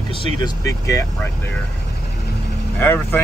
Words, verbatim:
You can see this big gap right there. Everything